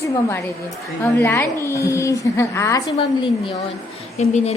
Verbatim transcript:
Si Mama Marilyn. Ma'am Lani. Ah, si Ma'am Lin yun. Yung binili